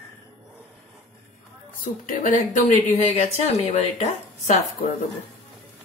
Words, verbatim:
স্যুপটা এবার একদম রেডি হয়ে গেছে, আমি এবার এটা সার্ভ করে দেবো।